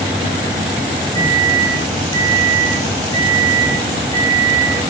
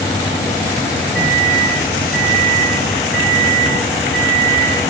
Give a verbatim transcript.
(no speech)